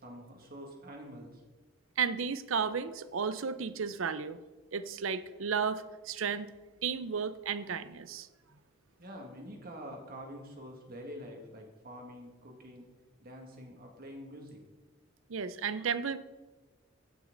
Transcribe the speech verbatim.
Some shows animals. And these carvings also teaches value. It's like love, strength, teamwork, and kindness. Yeah, many ca- carving shows daily life like farming, cooking, dancing, or playing music. Yes, and temple